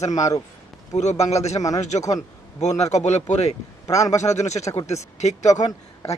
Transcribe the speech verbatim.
হাসান মারুফ পুরো বাংলাদেশের মানুষ যখন বন্যার কবলে পড়ে প্রাণ বাঁচানোর জন্য চেষ্টা করতেছে, ঠিক তখন